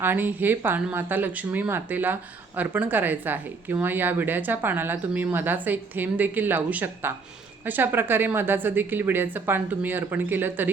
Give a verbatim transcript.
आणि हे पान माता लक्ष्मी मातेला अर्पण करायचं आहे किंवा या विड्याच्या पानाला तुम्ही मधाचा एक थेंब देखील लावू शकता। अशा प्रकारे मधाचं देखील विड्याचं पान तुम्ही अर्पण केलं तरी